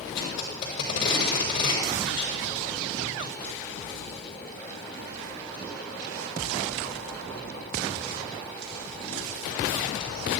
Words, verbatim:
(no speech)